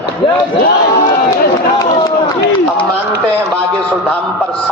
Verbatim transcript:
हम मानते हैं बागेश्वर धाम पर